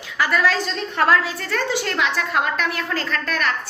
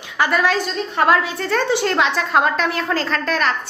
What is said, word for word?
Otherwise যদি খাবার বেঁচে যায় তো সেই বাঁচা খাবারটা আমি এখন এখানটায় রাখছি।